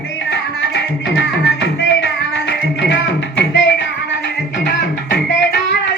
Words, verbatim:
(no speech)